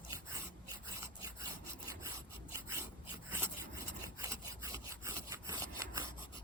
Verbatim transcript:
(no speech)